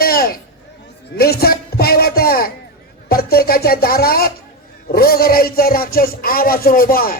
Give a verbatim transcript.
निसट पायवाटा प्रत्येकाच्या दारात रोगराईचा राक्षस आ वाचून उभा आहे.